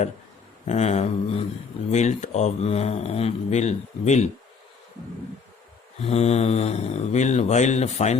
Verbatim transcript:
wilt of will will uh, will while fine